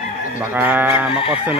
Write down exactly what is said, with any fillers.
baka makorso na